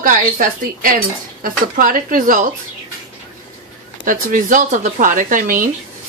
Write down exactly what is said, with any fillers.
Guys, that's the end. That's the product result. That's the result of the product, I mean.